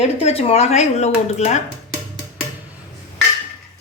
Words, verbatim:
எடுத்து வச்ச மிளகாய் உள்ளே போட்டுக்கலாம்.